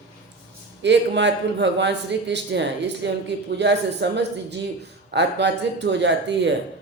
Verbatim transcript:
एकमात्र भगवान श्री कृष्ण हैं, इसलिए उनकी पूजा से समस्त जीव आत्मा तृप्त हो जाती है